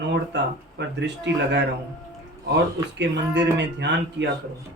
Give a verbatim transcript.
नोड़ता पर दृष्टि लगाए रहूं और उसके मंदिर में ध्यान किया करूं।